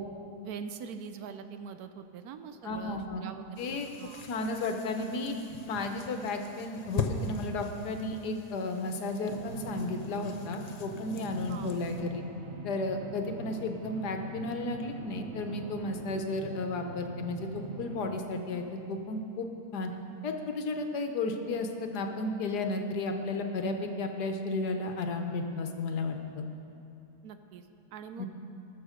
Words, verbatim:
Veins release व्हायला ती मदत होते ना, मग हां, सगळं हां, हां. शिरा वगैरे ते खूप हां. छानच वाटतं आणि मी माझी जो बॅक पेन होत होती ना, मला डॉक्टरांनी एक अ, मसाजर पण सांगितला होता. तो पण मी आणून हां. ठेवलाय घरी. तर अ, कधी पण अशी एकदम बॅक पेन व्हायला लागली की नाही, तर मी तो मसाजर अ, वापरते. म्हणजे तो फुल बॉडीसाठी आहे, तर तो पण खूप छान. ह्या छोट्या-छोट्या काही गोष्टी असतात ना, आपण केल्या ना, तरी आपल्याला बऱ्यापैकी आपल्या शरीराला आराम भेटतो, असं मला वाटतं. नक्कीच आणि मग हं.